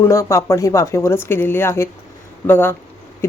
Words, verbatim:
पूर्ण पापड हे वाफेवरच केलेले आहेत बघा.